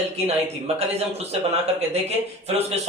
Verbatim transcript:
Alkene आई थी। Mechanism खुद से बना करके देखे, फिर उसके